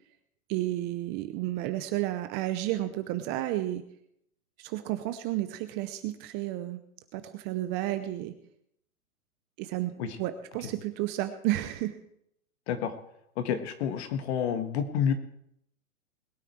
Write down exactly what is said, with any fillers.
et ou ma la seule à à agir un peu comme ça et je trouve qu'en France, tu vois, on est très classique, très, heu, faut pas trop faire de vagues et et ça me Oui, ouais, je pense que OK. c'est plutôt ça. D'accord. OK, je com je comprends beaucoup mieux.